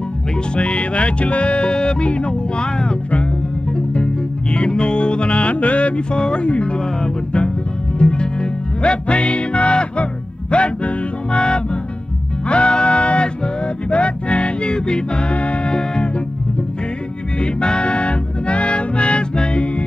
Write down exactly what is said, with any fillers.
Please say that you love me, you know I've tried. You know that I love you, for you I would die. That pain in my heart, that blues on my mind, I always love you, but can you be mine? Can you be mine with another man's name?